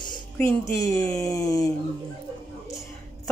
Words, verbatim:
Quindi